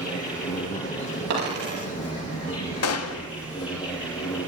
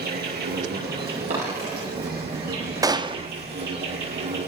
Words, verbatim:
(no speech)